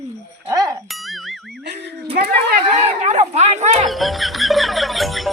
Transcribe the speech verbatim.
મને તારો ફાટ